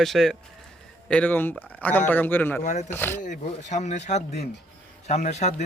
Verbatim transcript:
এসে এরকম আকাম টাকাম করে না। মানে তো সামনে সাত দিন সামনে সাত দিন